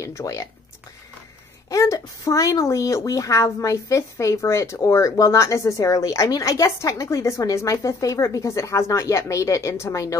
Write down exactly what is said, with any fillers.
enjoy it. And finally, we have my fifth favorite, or, well, not necessarily. I mean, I guess technically this one is my fifth favorite because it has not yet made it into my notes